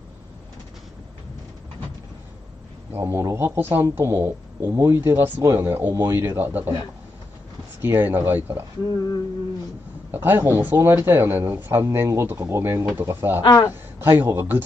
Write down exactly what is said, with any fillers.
あ、もうロハコさんとも思い出がすごいよね、思い入れが。だから付き合い長いから。うんうんうん。海保もそうなりたいよね。さんねんごとかごねんごとかさ、海保がグッ